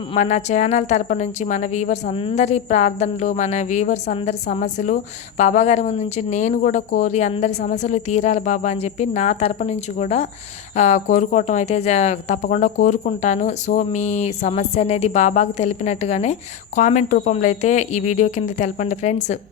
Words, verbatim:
మన ఛానల్ తరపు నుంచి మన వీవర్స్ అందరి ప్రార్థనలు, మన వీవర్స్ అందరి సమస్యలు బాబా గారి ముందు నుంచి నేను కూడా కోరి అందరి సమస్యలు తీరాలి బాబా అని చెప్పి నా తరపు నుంచి కూడా కోరుకోవటం అయితే తప్పకుండా కోరుకుంటాను. సో మీ సమస్య అనేది బాబాకు తెలిపినట్టుగానే కామెంట్ రూపంలో అయితే ఈ వీడియో కింద తెలపండి ఫ్రెండ్స్.